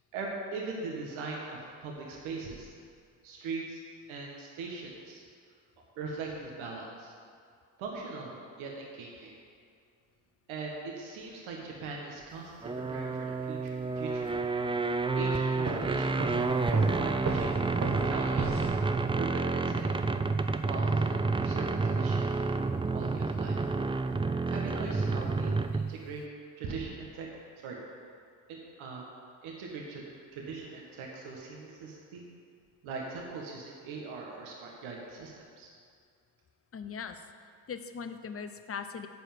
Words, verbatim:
Ev- Even the design of public spaces, streets, and stations reflect this balance. Functional, yet engaging. And it seems like Japan is constantly preparing for the future, future of Asia, especially by navigating urban density while still preserving traditional quality of life. Tokyo is helping integrate tradition and tech, sorry, in, um, integrate tra- tradition and tech so seamlessly, like temples using A R or smart guidance systems. And yes, that's one of the most fascinating